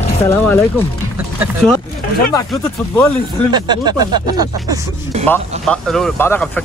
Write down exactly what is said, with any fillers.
السلام عليكم. شو مجمع كروت فوتبول يسلم الفوطه. بعد بعد على فكره